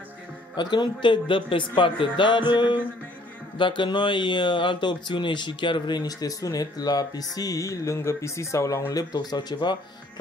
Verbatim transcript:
Adică nu te dă pe spate, dar dacă nu ai altă opțiune și chiar vrei niște sunet la P C, lângă P C sau la un laptop sau ceva,